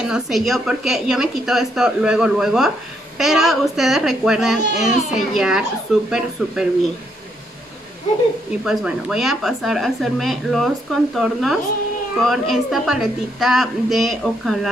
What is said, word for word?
no sé yo, porque yo me quito esto luego, luego. Pero ustedes recuerden ensellar súper, súper bien. Y pues bueno, voy a pasar a hacerme los contornos con esta paletita de Ocala.